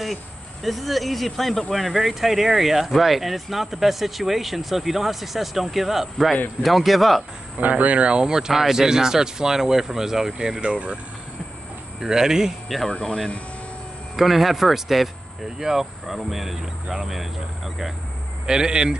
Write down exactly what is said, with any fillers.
This is an easy plane, but we're in a very tight area. Right. And it's not the best situation, so if you don't have success, don't give up. Right. Okay. Don't give up. I'm going to bring it around one more time. Right, as soon as it starts flying away from us, I'll hand it over. You ready? Yeah, we're going in. Going in head first, Dave. Here you go. Throttle management. Throttle management. Okay. And, and